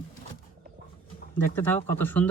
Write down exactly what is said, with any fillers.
দেখতে থাকো কত সুন্দর।